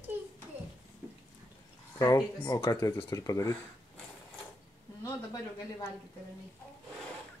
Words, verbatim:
Kau, o ką tėtis turi padaryti? Nu, dabar jau gali valgyti ramiai.